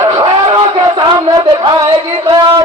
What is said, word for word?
खैरों के सामने दिखाएगी।